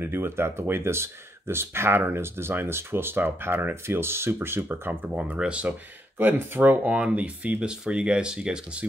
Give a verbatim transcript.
to do with that. The way this this pattern is designed, this twill style pattern, it feels super, super comfortable on the wrist. So go ahead and throw on the Phoebus for you guys so you guys can see